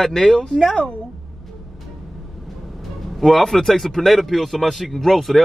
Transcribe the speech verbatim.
got nails? No. Well, I'm finna take some prenatal pills so my shit can grow so they